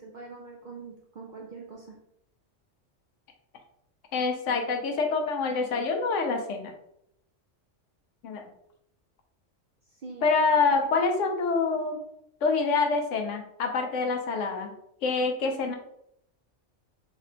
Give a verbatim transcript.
Se puede comer con, con cualquier cosa. Exacto, aquí se come o el desayuno o en la cena. ¿Verdad? Sí. Pero, ¿cuáles son tu, tus ideas de cena, aparte de la ensalada? ¿Qué, qué cena?